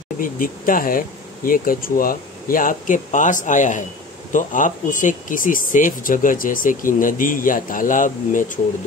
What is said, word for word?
भी दिखता है ये कछुआ या आपके पास आया है तो आप उसे किसी सेफ जगह जैसे कि नदी या तालाब में छोड़ दो।